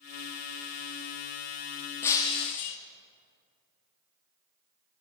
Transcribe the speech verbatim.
(no speech)